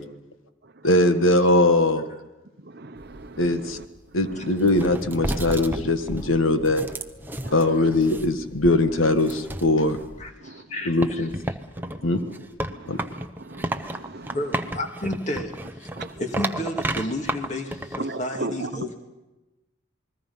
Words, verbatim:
They, they're all. It's it's really not too much titles, just in general that uh, really is building titles for solutions. Hmm? Bro, I think that if you build a solution-based society over